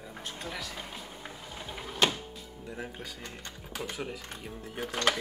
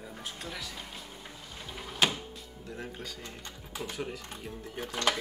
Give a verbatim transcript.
Damos clase, darán clase los profesores y donde yo tengo que